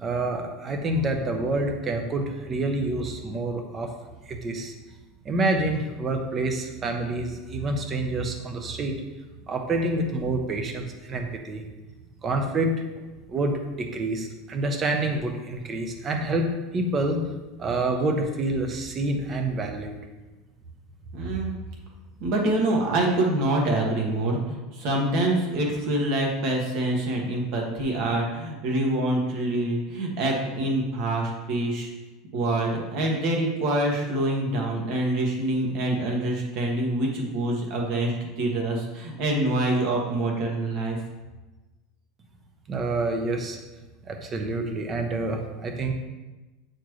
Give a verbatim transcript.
Uh, I think that the world ca- could really use more of this. Imagine workplace, families, even strangers on the street operating with more patience and empathy. Conflict would decrease, understanding would increase, and help people uh, would feel seen and valued. Mm, but you know, I could not agree more. Sometimes it feels like patience and empathy are revoltingly act in fast-paced world, and they require slowing down and listening and understanding, which goes against the rush and noise of modern life. Uh, yes, absolutely. And uh, I think